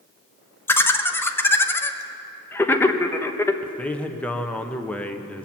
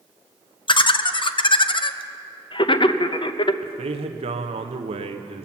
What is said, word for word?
They had gone on their way as